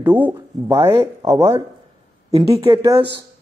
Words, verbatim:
do by our indicators